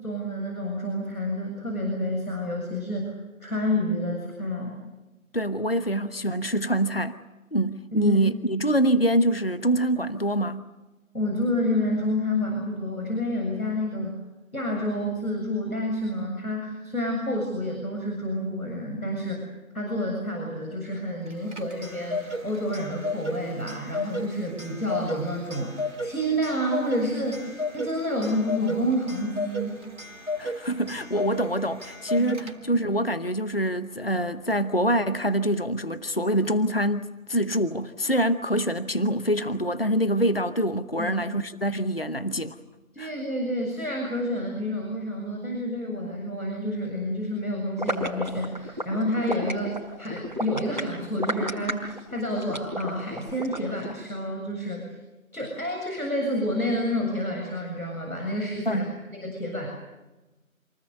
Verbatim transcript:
中的那种中餐就特别特别香，尤其是川渝的菜。对，我我也非常喜欢吃川菜。嗯，你你住的那边就是中餐馆多吗？我住的这边中餐馆不多，我这边有一家那个亚洲自助，但是呢，它虽然后厨也都是中国人，但是他做的菜我觉得就是很迎合这边欧洲人的口味吧，然后就是比较的那种清淡啊，或者是它真的有那种手工糖鸡。我我懂我懂，其实就是我感觉就是呃，在国外开的这种什么所谓的中餐自助，虽然可选的品种非常多，但是那个味道对我们国人来说实在是一言难尽。对对对，虽然可选的品种非常多，但是对于我来说，完全就是感觉就是没有东西可以选。然后它有一个还有一个还不错，就是它它叫做啊海鲜铁板烧，就是就哎就是类似国内的那种铁板烧，你知道吗？把那个食材那个铁板